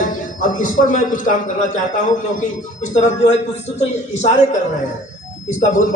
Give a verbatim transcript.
अब इस पर मैं कुछ काम करना चाहता हूँ, क्योंकि इस तरफ जो है कुछ सूत्र इशारे कर रहे हैं, इसका बहुत